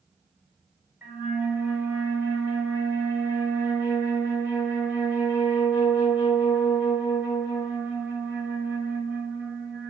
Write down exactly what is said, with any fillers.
(no speech)